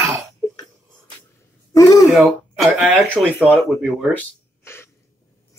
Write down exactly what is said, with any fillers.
You know, I, I actually thought it would be worse.